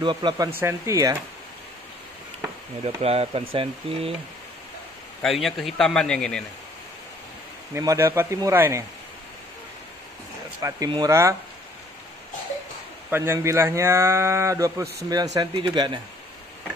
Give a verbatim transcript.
dua puluh delapan sentimeter ya. Ini dua puluh delapan sentimeter. Kayunya kehitaman yang ini nih. Ini model Patimura ini. Patimura. Panjang bilahnya dua puluh sembilan sentimeter juga nih.